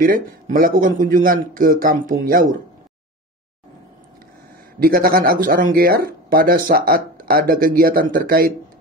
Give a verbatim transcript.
melakukan kunjungan ke Kampung Yaur. Dikatakan Agus Aronggear pada saat ada kegiatan terkait